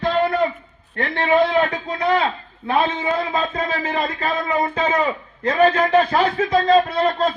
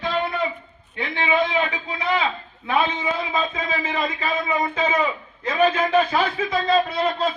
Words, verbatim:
ఎన్ని రోజులు అడ్డుకున్నా నాలుగు రోజులు మాత్రమే మీరు అధికారంలో ఉంటారు. ఎర్ర జెండా శాశ్వతంగా ప్రజల కోసం